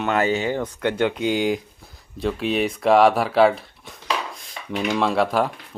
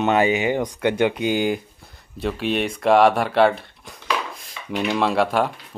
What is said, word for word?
आए है उसका जो कि जो कि ये इसका आधार कार्ड मैंने मांगा था